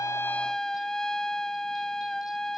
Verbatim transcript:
(no speech)